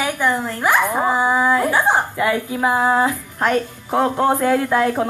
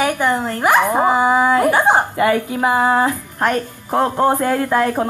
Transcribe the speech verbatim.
と思います。はい、どうぞ。じゃあ行きます。はい、高校生時代この